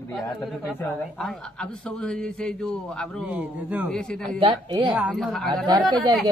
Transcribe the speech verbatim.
अब सब जो आधार पे जाएगा।